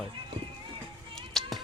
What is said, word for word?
হয়।